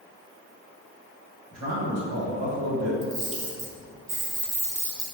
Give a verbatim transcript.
Drummer's called Buffalo Bills.